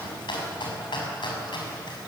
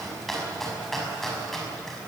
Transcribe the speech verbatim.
(no speech)